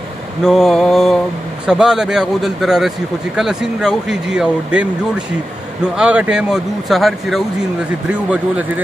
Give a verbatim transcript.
نو سباله بیا هغو دلته را رسي خو چې کله سیند راوخیږي او ډیم جوړ شي نو هغه ټایم او دو سهار چې راوځي نو داسې دریو بجو له چې